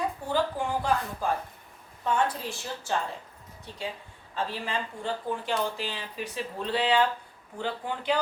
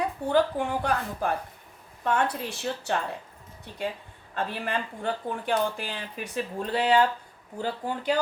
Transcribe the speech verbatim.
पूरक कोणों का अनुपात पाँच रेशियो चार है, ठीक है। अब ये मैम पूरक कोण क्या होते हैं, फिर से भूल गए आप। पूरक कोण क्या